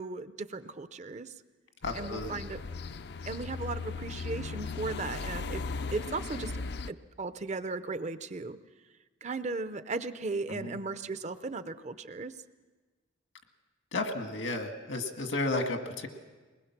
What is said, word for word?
different cultures. Absolutely. And we'll find it, and we have a lot of appreciation for that. And it, it's also just it, altogether a great way to kind of educate and Mhm. immerse yourself in other cultures. Definitely, yeah. Is is there like a particular